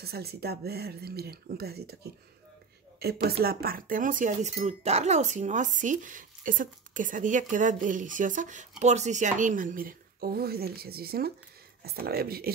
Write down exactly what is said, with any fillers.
salsita verde, miren, un pedacito aquí. Eh, pues la partemos y a disfrutarla, o si no así, esa quesadilla queda deliciosa por si se animan, miren. Uy, deliciosísima. Hasta la voy a abrir.